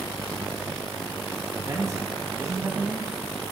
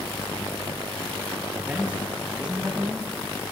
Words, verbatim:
Friends, this is happening.